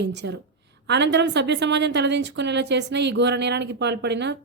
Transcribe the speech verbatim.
అనంతరం సభ్య సమాజం తలదించుకునేలా చేసిన ఈ ఘోర నేరానికి పాల్పడిన